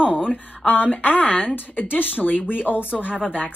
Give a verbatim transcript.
Um, and additionally, we also have a vaccine.